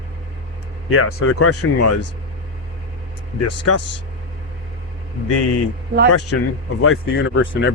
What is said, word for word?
Yeah, so the question was, discuss the life. question of life, the universe, and everything.